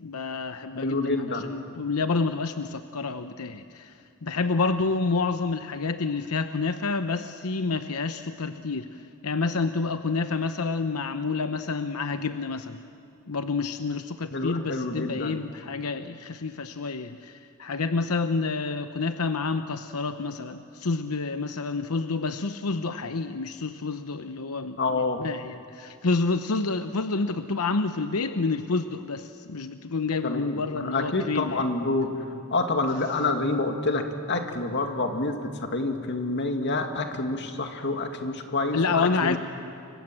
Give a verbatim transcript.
بحب حلو جدا جدا. الحاجات اللي هي برضه ما تبقاش مسكره او بتاع يعني. بحب برضه معظم الحاجات اللي فيها كنافه بس ما فيهاش سكر كتير، يعني مثلا تبقى كنافه مثلا معموله مثلا معاها جبنه مثلا، برضه مش من غير سكر حلو كتير بس حلو تبقى ايه جدا. بحاجه خفيفه شويه يعني. حاجات مثلا آه، كنافه معاها مكسرات مثلا، صوص ب- مثلا فستق، بس صوص فستق حقيقي مش صوص فستق اللي هو بيتباع اه يعني. فستق فستق الفستق اللي انت كنت بتبقى عامله في البيت من الفستق بس، مش بتكون جايبه من تمام. بره اللي هو اكيد كريمه يعني. طبعا له. اه طبعا، لا، انا زي ما قلت لك اكل بره بنسبه سبعين في المية اكل مش صحي واكل مش كويس لا وانا واكل عايز